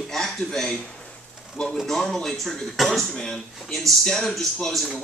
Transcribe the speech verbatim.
activate what would normally trigger the close command, instead of just closing the